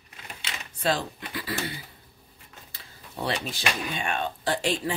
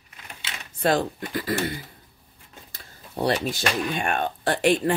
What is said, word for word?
So let me show you how an eight and a